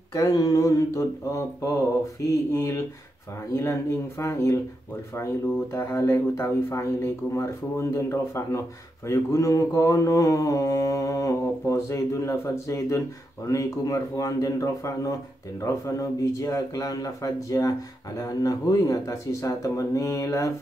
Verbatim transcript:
kang nuntut apa fiil fa'ilan ing fa'il wal fa'ilu tahale utawi fa'ile ku marfu'un den rafa'no fayakunu kono apa zaidun lafad zaidun ono iku marfu'an den rafa'no den rafa'no bija klan lafad ja ala annahu ing atasi sa temene